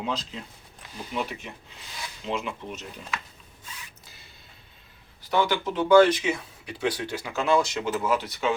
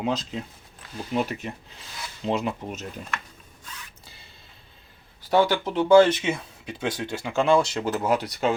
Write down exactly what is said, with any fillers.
Бумажки, блокнотики можна положити. Ставте вподобайки, підписуйтесь на канал, ще буде багато цікавих.